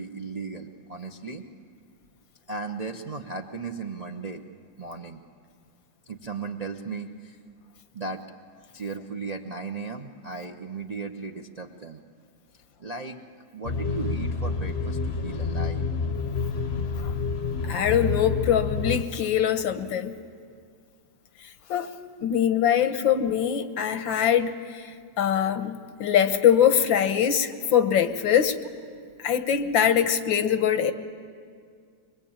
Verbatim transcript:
illegal, honestly. And there's no happiness in Monday morning if someone tells me that cheerfully at nine a m, I immediately disturb them. Like, what did you eat for breakfast to feel alive? I don't know, probably kale or something. Well, meanwhile, for me, I had um, leftover fries for breakfast. I think that explains about it.